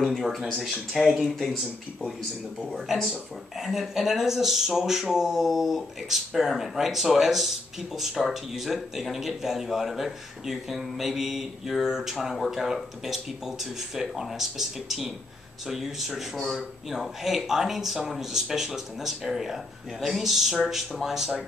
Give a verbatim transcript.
in the organization, tagging things and people using the board and, and so forth. And it, and it is a social experiment, right? So as people start to use it, they're going to get value out of it. You can, maybe you're trying to work out the best people to fit on a specific team. So you search for, you know, hey, I need someone who's a specialist in this area. Yes. Let me search the MySite